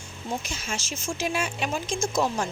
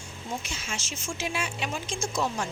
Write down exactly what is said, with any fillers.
মুখে হাসি ফোটে না এমন কিন্তু কম মানুষ